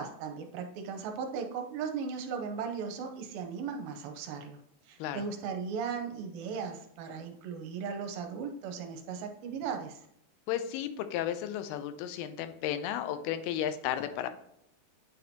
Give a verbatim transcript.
también practican zapoteco, los niños lo ven valioso y se animan más a usarlo. ¿Te Claro. gustarían ideas para incluir a los adultos en estas actividades? Pues sí, porque a veces los adultos sienten pena o creen que ya es tarde para